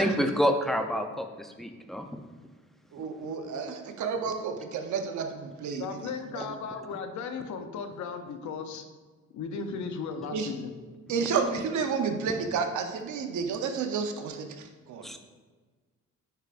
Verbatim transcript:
I think we've got Carabao Cup this week, no? Oh, oh, uh, Carabao Cup, we can let other people play. So I'm saying Carabao, we are joining from third round because we didn't finish well last in, season. In short, we shouldn't even be playing the Carabao. As if they just, let's just concentrate.